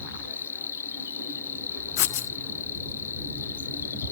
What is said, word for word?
(no speech)